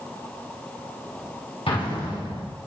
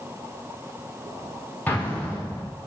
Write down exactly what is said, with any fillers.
(no speech)